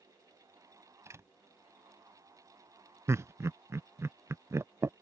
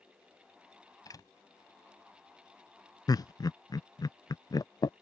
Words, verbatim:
(no speech)